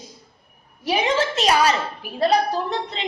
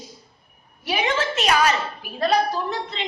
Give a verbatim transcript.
எழுபத்தி ஆறு இதெல்லாம் தொண்ணூத்தி ரெண்டு